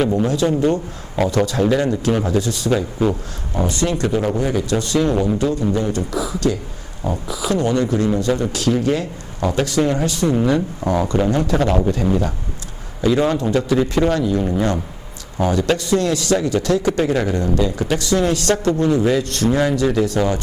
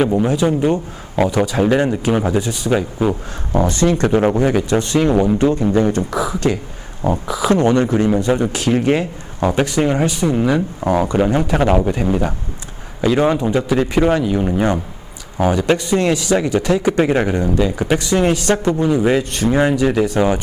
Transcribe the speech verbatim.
몸의 회전도 어, 더 잘 되는 느낌을 받으실 수가 있고, 어, 스윙 궤도라고 해야겠죠. 스윙 원도 굉장히 좀 크게, 어, 큰 원을 그리면서 좀 길게 어, 백스윙을 할 수 있는 어, 그런 형태가 나오게 됩니다. 이러한 동작들이 필요한 이유는요, 어, 이제 백스윙의 시작이죠. 테이크백이라 그러는데, 그 백스윙의 시작 부분이 왜 중요한지에 대해서